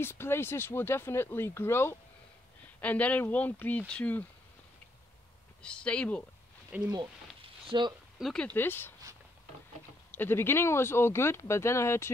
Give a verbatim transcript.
these places will definitely grow, and then it won't be too stable anymore. So look at this. At the beginning it was all good, but then I had to